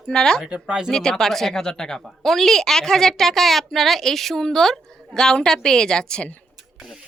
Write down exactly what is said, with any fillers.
আপনারা নিতে পারছেন এক হাজার টাকা। অনলি এক হাজার টাকায় আপনারা এই সুন্দর গাউনটা পেয়ে যাচ্ছেন।